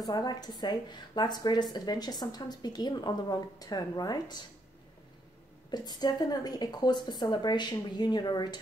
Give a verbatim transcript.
As I like to say, life's greatest adventures sometimes begin on the wrong turn, right? But it's definitely a cause for celebration, reunion, or return.